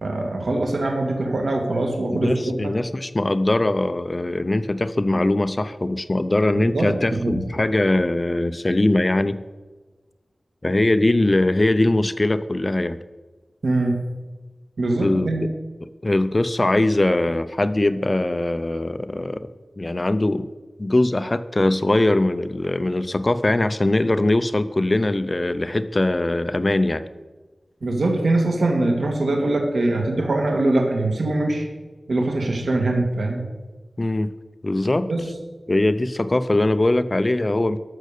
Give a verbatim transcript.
فاخلص انا يا عم اديك الحقنه وخلاص واخد الناس الفلوس. الناس مش مقدرة آه، إن أنت تاخد معلومة صح، ومش مقدرة إن أنت بالظبط تاخد بالظبط. حاجة سليمة يعني. فهي دي ال- هي دي المشكلة كلها يعني. امم بالظبط. ال- القصة عايزة حد يبقى يعني عنده جزء حتى صغير من ال- من الثقافة، يعني عشان نقدر نوصل كلنا ل- لحتة أمان يعني. بالظبط، في ناس اصلا تروح الصيدليه تقول لك هتدي حقنه، اقول له لا يعني وسيبهم وامشي، يقول له خلاص مش هشتري من هنا، فاهم؟ مم. بالظبط. بس هي دي الثقافة اللي أنا بقولك عليها. هو